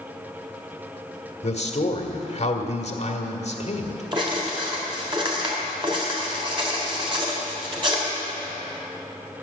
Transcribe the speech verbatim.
The story how these islands came.